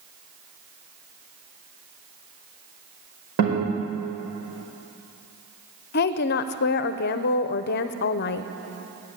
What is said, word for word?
Hank did not swear or gamble or dance all night.